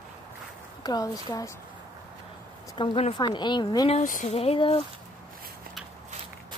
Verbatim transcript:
Look at all these guys. I'm gonna find any minnows today though.